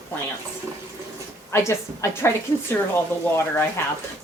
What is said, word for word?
plants. I just, I try to conserve all the water I have.